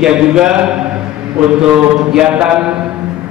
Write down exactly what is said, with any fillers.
Ya juga untuk kegiatan